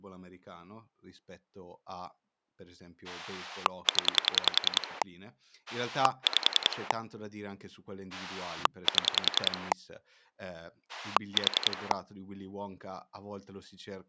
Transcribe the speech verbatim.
football americano rispetto a, per esempio, baseball, hockey o altre discipline. In realtà c'è tanto da dire anche su quelle individuali, per esempio nel tennis eh, il biglietto dorato di Willy Wonka a volte lo si cerca